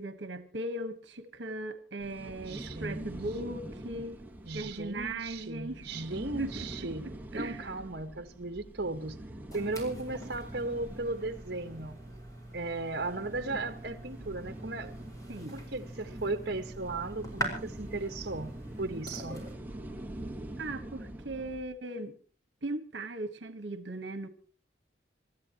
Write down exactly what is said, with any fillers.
vida terapêutica, é, scrapbook, jardinagem. Gente, gente. Não, calma, eu quero saber de todos. Primeiro vamos começar pelo, pelo desenho. É, na verdade é, é pintura, né? Como é, Sim. Por que você foi para esse lado? Como é que você se interessou por isso? Ah, porque pintar eu tinha lido, né? No